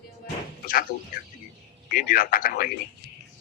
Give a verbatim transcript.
Satu, ya. Ini diratakan oleh ini.